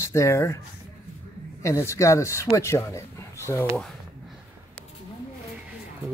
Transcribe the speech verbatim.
there, and it's got a switch on it. So